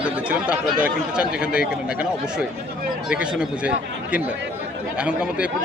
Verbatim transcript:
দিচ্ছিলাম। তো আপনারা যারা কিনতে চান যেখান থেকে কেনেন না কেন অবশ্যই দেখে শুনে বুঝে কিনবেন। এখনকার মতো